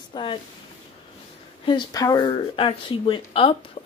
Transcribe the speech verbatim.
that his power actually went up